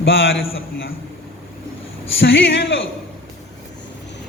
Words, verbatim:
बार सपना सही है लोग,